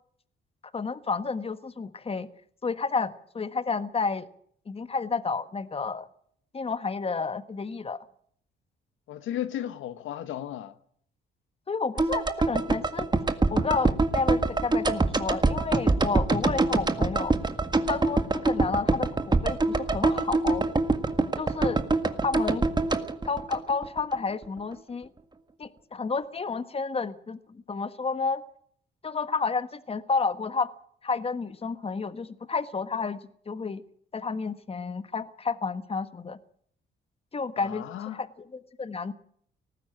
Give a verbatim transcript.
可能转正只有四十五 K， 所以他想，所以他想在已经开始在找那个金融行业的 C D E 了。哇，这个这个好夸张啊！所以我不知道这个人，其实我不知道该不该不该跟你说，因为我我问了一下我朋友，他说这个男的他的口碑其实很好，就是他们高高高商的还是什么东西，金很多金融圈的怎么说呢？就说他好像之前骚扰过他他一个女生朋友，就是不太熟，他还就会在他面前开开黄腔什么的，就感觉就是他就是这个男